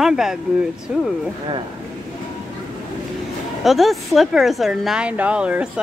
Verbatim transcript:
combat boot too. Yeah. Well, those slippers are nine dollars. So